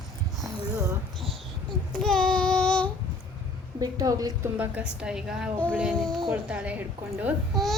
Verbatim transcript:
ಬಿಟ್ಟು ಹೋಗ್ಲಿಕ್ಕೆ ತುಂಬ ಕಷ್ಟ. ಈಗ ಒಬ್ಬಳೇ ನಿಂತ್ಕೊಳ್ತಾಳೆ ಹಿಡ್ಕೊಂಡು.